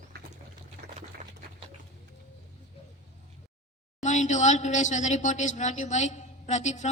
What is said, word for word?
Good morning to all. Today's weather report is brought to you by Pratik from